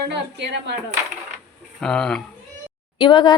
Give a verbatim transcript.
ಇವಾಗ